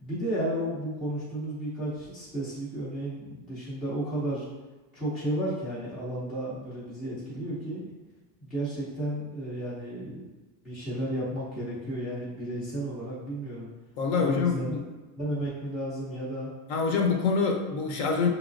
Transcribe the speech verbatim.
Bir de yani bu konuştuğumuz birkaç spesifik örneğin dışında o kadar çok şey var ki yani alanda böyle bizi etkiliyor ki gerçekten e, yani bir şeyler yapmak gerekiyor yani bireysel olarak bilmiyorum. Vallahi hocam dememek mi lazım ya da ha hocam bu konu bu az önce